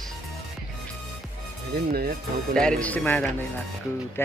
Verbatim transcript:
Dari istimewa dan laku.